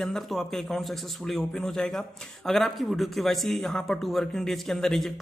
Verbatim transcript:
अंदर तो आपका अकाउंट सक्सेसफुली ओपन हो जाएगा। अगर आपकी वीडियो केवाईसी यहाँ पर टू वर्किंग डेज के अंदर रिजेक्ट